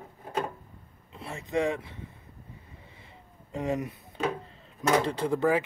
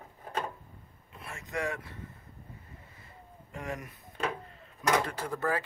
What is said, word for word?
like that, and then mount it to the bracket.